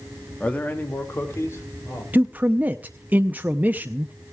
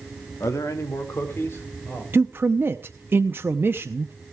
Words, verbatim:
Are there any more cookies? Oh. To permit intromission,